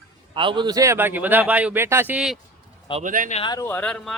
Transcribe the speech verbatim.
આવું બધું છે. બાકી બધા ભાઈઓ બેઠા છે. બધાને સારું. હર હર